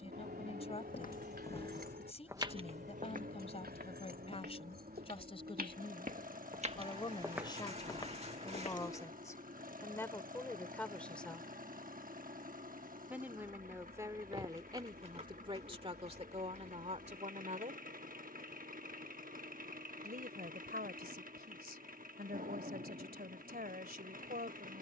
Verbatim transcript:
It not been interrupted. It seems to me that man comes out of a great passion just as good as new, while a woman is shattered in the moral sense and never fully recovers herself. Men and women know very rarely anything of the great struggles that go on in the hearts of one another. Leave her the power to seek peace, and her voice had such a tone of terror as she recoiled from